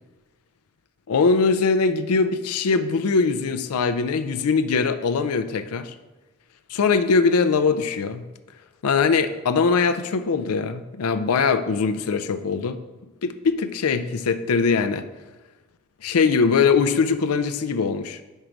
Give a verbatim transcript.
Onun üzerine gidiyor bir kişiye buluyor yüzüğün sahibini. Yüzüğünü geri alamıyor tekrar. Sonra gidiyor bir de lava düşüyor. Lan hani adamın hayatı çöp oldu ya. Yani bayağı uzun bir süre çöp oldu. Bir, bir tık şey hissettirdi yani. Şey gibi böyle uyuşturucu kullanıcısı gibi olmuş.